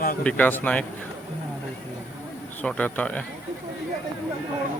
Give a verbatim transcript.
विकास नाईक सोट्यात आहे.